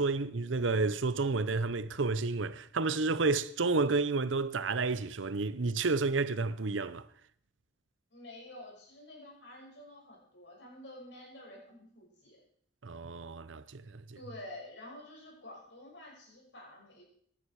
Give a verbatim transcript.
说英那个说中文，但是他们课文是英文，他们是不是会中文跟英文都杂在一起说？你你去的时候应该觉得很不一样吧？没有，其实那边华人真的很多，他们的 Mandarin 很普及。哦，了解了解。对，然后就是广东话，其实反而没